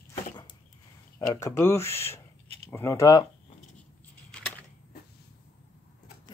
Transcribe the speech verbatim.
a caboose with no top.